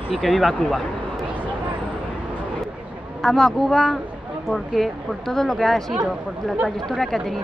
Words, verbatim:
y que viva Cuba. Amo a Cuba porque por todo lo que ha sido, por la trayectoria que ha tenido.